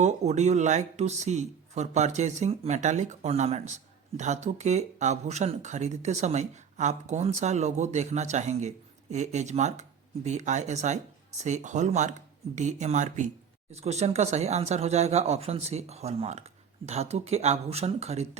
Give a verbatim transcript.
So would you like to see for purchasing metallic ornaments? धातु के आभूषण खरीदते समय आप कौन सा लोगो देखना चाहेंगे? ए as mark, B I S I, C hallmark, D M R P. इस क्वेश्चन का सही आंसर हो जाएगा ऑप्शन सी हॉलमार्क। धातु के आभूषण खरीदते